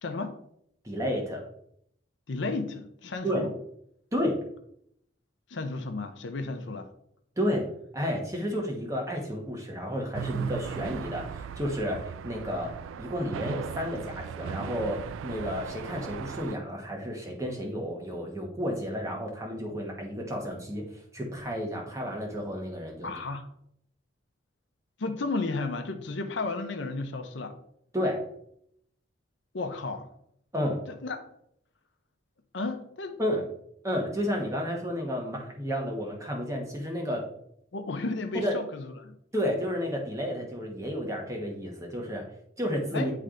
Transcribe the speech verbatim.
叫什么 delete， ？delete 删除？对，删除什么？谁被删除了？对，哎，其实就是一个爱情故事，然后还是一个悬疑的，就是那个一共里面有三个家庭，然后那个谁看谁不顺眼了，还是谁跟谁有有有过节了，然后他们就会拿一个照相机去拍一下，拍完了之后那个人就啊，不这么厉害吗？就直接拍完了，那个人就消失了。对，我靠，嗯，这那嗯，那嗯嗯，就像你刚才说那个马一样的，我们看不见，其实那个我我有点被那个 shock 住了。对，就是那个 delete，就是也有点这个意思，就是就是字哎，